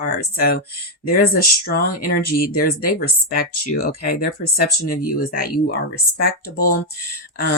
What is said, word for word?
card. So there's a strong energy. There's, they respect you. Okay. Their perception of you is that you are respectable. Um,